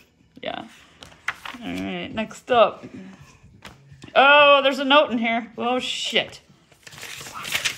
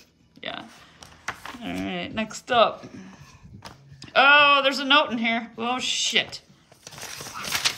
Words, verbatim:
Yeah. All right, next up. Oh, there's a note in here. Oh, shit. Fuck.